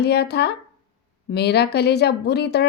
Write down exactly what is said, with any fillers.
लिया था। मेरा कलेजा बुरी तरह